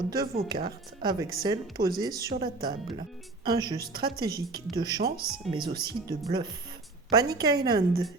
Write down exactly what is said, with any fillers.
de vos cartes avec celles posées sur la table. Un jeu stratégique de chance, mais aussi de bluff. Panic Island